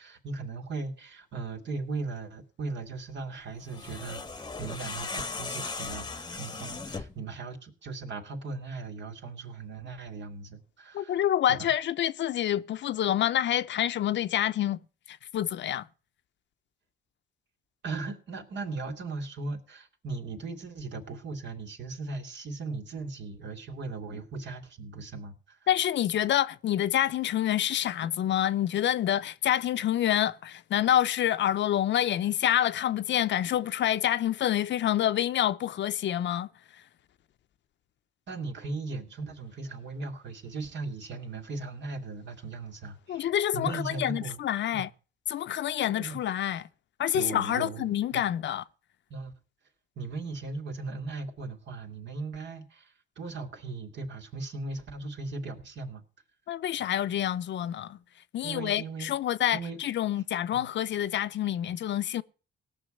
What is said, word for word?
你可能会，呃，对，为了为了就是让孩子觉得你们两个关系一起的很好，你们还要就是哪怕不恩爱了，也要装出很恩爱的样子，那不就是对吧？完全是对自己不负责吗？那还谈什么对家庭负责呀？那那你要这么说，你你对自己的不负责，你其实是在牺牲你自己，而去为了维护家庭，不是吗？但是你觉得你的家庭成员是傻子吗？你觉得你的家庭成员难道是耳朵聋了、眼睛瞎了、看不见、感受不出来家庭氛围非常的微妙不和谐吗？那你可以演出那种非常微妙和谐，就像以前你们非常爱的那种样子啊。你觉得这怎么可你们以前如果，能演得出嗯，来？怎么可能演得出嗯，来？而且小孩儿都有有，很敏嗯。感的。嗯，你们以前如果真的恩爱过的话，你们应该多少可以，对吧？从行为上做出一些表现嘛。那为啥要这样做呢？你以因为因为为生活在因为，这种假装嗯和谐的家庭里面就能幸？